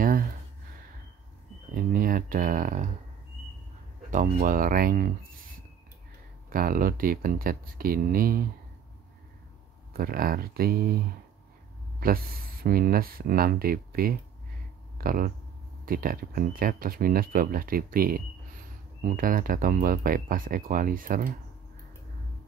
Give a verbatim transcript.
ya. Ini ada tombol range, kalau dipencet segini berarti plus minus enam dB, kalau tidak dipencet plus minus dua belas dB. Kemudian ada tombol bypass equalizer,